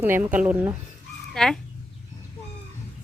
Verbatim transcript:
แม่มันกระลุนเนาะได้